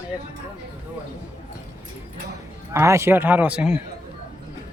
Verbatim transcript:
આ શર્ટ સારો છે. હું